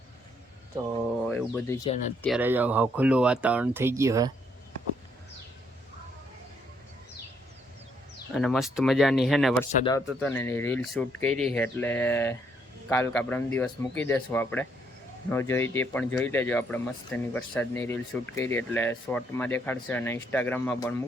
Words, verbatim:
તો એવું બધું છે ને અત્યારે જો હાવ ખુલ્લું વાતાવરણ થઈ ગયું છે અને મસ્ત મજાની છે ને વરસાદ આવતો હતો ને એની રીલ શૂટ કરી છે એટલે કાલ કા પરમ દિવસ મૂકી દેશું આપણે ન જોઈ તે પણ જોઈ લેજો આપણે મસ્તની વરસાદની રીલ શૂટ કરી એટલે શોર્ટમાં દેખાડશે અને ઇન્સ્ટાગ્રામમાં પણ